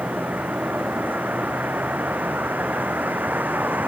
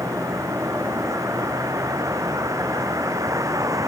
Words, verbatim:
(no speech)